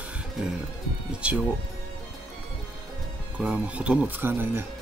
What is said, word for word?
えー、一応これはもうほとんど使わないね